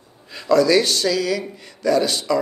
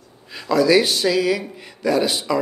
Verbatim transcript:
Are they saying that our